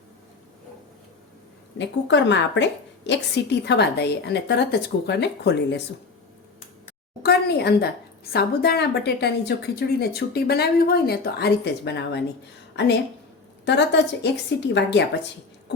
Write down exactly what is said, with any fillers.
ને કુકરમાં આપણે એક સીટી થવા દઈએ અને તરત જ કુકરને ખોલી લેશું. કુકરની અંદર સાબુદાણા બટેટાની જો ખીચડીને છૂટી બનાવવી હોય ને તો આ રીતે જ બનાવવાની, અને તરત જ એક સીટી વાગ્યા પછી